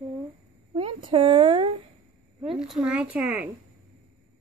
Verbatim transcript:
Winter. Winter. It's my turn.